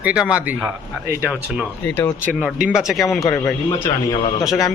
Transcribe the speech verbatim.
এটা মাদি, হ্যাঁ, আর এইটা হচ্ছে নর। এটা হচ্ছে নর। ডিম বাচ্চা কেমন করে ভাই? ডিম বাচ্চা রানিং আলাদা। দর্শক